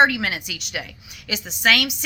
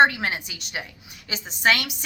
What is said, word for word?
thirty minutes each day. It's the same